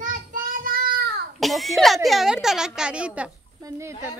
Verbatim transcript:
No quiere. La tía Berta, la carita. Manita.